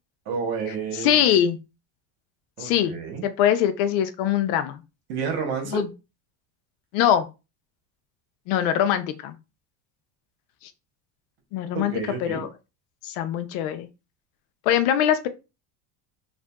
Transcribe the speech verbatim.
O es... Sí, Ok. sí, se puede decir que sí, es como un drama. ¿Y tiene romance? Muy- No, no, no es romántica. No es Ok, romántica, ok. pero está muy chévere. Por ejemplo, a mí las, pe-